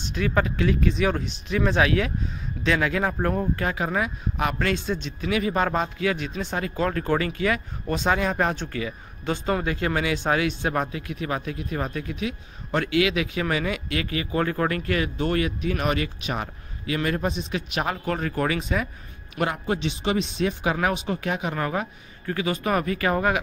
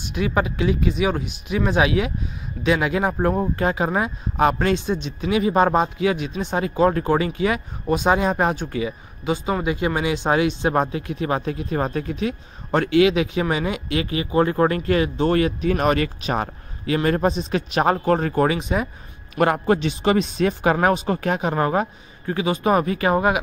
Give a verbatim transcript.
History पर click कीजिए और हिस्ट्री में जाइए। देन अगेन आप लोगों को क्या करना है, आपने इससे जितने भी बार बात की है, जितनी सारी कॉल रिकॉर्डिंग की है, वो सारे यहाँ पे आ चुकी है। दोस्तों देखिए मैंने सारी इससे बातें की थी बातें की थी बातें की थी और ये देखिए मैंने एक ये कॉल रिकॉर्डिंग की है, दो ये तीन और एक चार, ये मेरे पास इसके चार कॉल रिकॉर्डिंग्स हैं। और आपको जिसको भी सेव करना है उसको क्या करना होगा, क्योंकि दोस्तों अभी क्या होगा, अगर